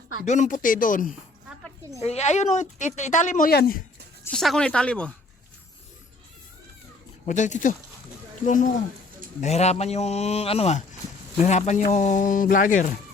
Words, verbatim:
Doon ang puti doon. Apat yun eh. Eh, ayun o, it itali mo yan. Sa sako na itali mo. O dito, dito. Tulungan mo. Nahirapan yung ano ah. Nahirapan yung vlogger.